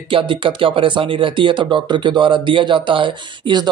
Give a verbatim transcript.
क्या दिक्कत क्या परेशानी रहती है तो डॉक्टर के द्वारा दिया जाता है। इस